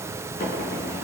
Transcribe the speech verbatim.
(no speech)